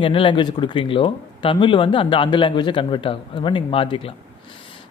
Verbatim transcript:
என்ன லாங்குவேஜ் கொடுக்குறீங்களோ தமிழ் வந்து அந்த அந்த லாங்குவேஜை கன்வெர்ட் ஆகும். அது மாதிரி நீங்கள் மாற்றிக்கலாம்.